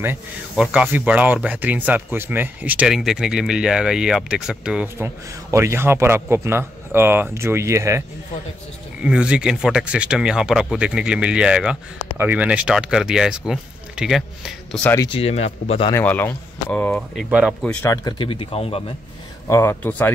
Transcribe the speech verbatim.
में, और काफ़ी बड़ा और बेहतरीन सा आपको इसमें स्टीयरिंग देखने के लिए मिल जाएगा, ये आप देख सकते हो दोस्तों। और यहाँ पर आपको अपना जो ये है म्यूज़िक इन्फोटेक सिस्टम यहाँ पर आपको देखने के लिए मिल जाएगा। अभी मैंने स्टार्ट कर दिया है इसको, ठीक है। तो सारी चीज़ें मैं आपको बताने वाला हूँ, एक बार आपको स्टार्ट करके भी दिखाऊँगा मैं। तो सारी